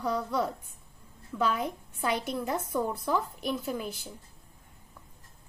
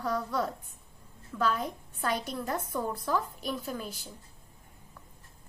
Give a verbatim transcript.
her words by citing the source of information.